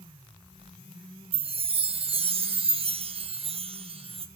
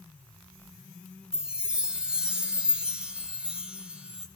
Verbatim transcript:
(no speech)